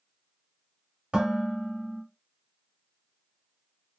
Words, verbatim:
(no speech)